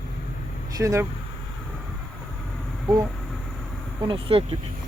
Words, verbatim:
Şimdi bu bunu söktük.